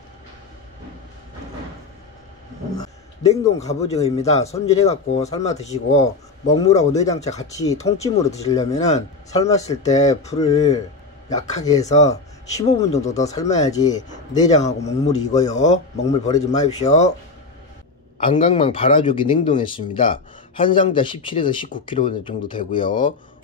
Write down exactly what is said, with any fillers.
냉동 갑오징어입니다. 손질해갖고 삶아 드시고 먹물하고 내장차 같이 통찜으로 드시려면은 삶았을 때 불을 약하게 해서 십오 분 정도 더 삶아야지 내장하고 먹물이 익어요. 먹물 버리지 마십시오. 안강망 발아조기 냉동했습니다. 한 상자 십칠에서 십구 킬로그램 정도 되고요.